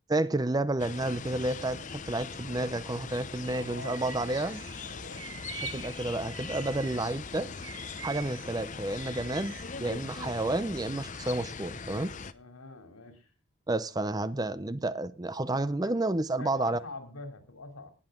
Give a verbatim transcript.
فاكر اللعبة اللي لعبناها قبل كده اللي هي بتاعت تحط لعيب في دماغك وأنا أحط لعيب في دماغي ونسأل بعض عليها؟ هتبقى كده بقى، هتبقى بدل اللعيب ده حاجة من التلاتة، يا إما جماد يا إما حيوان يا إما شخصية مشهورة، تمام؟ اها ماشي. بس فأنا هبدأ نبدأ نحط حاجة في دماغنا ونسأل بعض حاجة عليها. اصعب بها تبقى اصعب.